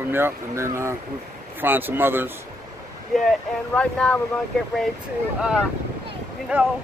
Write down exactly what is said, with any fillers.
Me up, and then uh, we'll find some others. Yeah, and right now we're going to get ready to, uh, you know,